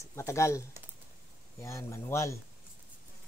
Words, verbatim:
matagal. Yan, manual.